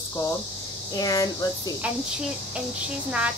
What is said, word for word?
Gold. And let's see. And she and she's not